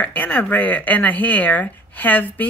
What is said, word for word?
and a, and a hair have been